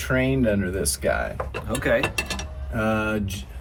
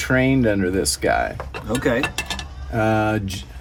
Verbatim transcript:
trained under this guy. Okay. Uh,